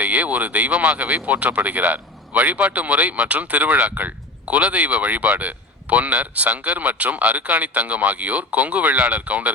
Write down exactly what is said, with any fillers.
இடையே ஒரு தெய்வமாகவே போற்றப்படுகிறார். வழிபாட்டு முறை மற்றும் திருவிழாக்கள். குலதெய்வ வழிபாடு. பொன்னர், சங்கர் மற்றும் அருக்காணி தங்கம் ஆகியோர் கொங்கு வெள்ளாளர் கவுண்டர்